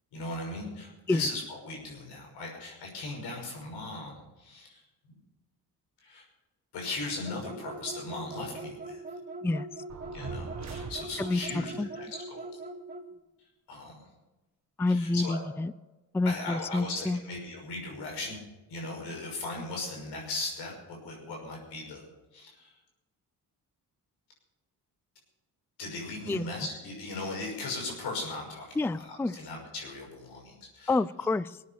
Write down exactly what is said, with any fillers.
You know what I mean? This is what we do now. I I came down from mom but here's another purpose that mom left me with. Yes. You know? So so That makes here's the sense. next goal. Um I so needed it. That I makes a lot of I I was sense, yeah. thinking maybe a redirection, you know, uh uh, find what's the next step, what what what might be the did they leave me a Yeah. mess? Y you know, it 'cause it's a person I'm talking Yeah, about, of obviously, course. not material belongings. Oh, of Um course.